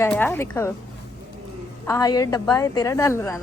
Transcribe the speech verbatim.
ਆਇਆ ਦੇਖੋ ਆਹ ਜਿਹੜਾ ਡੱਬਾ ਹੈ ਤੇਰਾ ਡਾਲਰਾਂ ਦਾ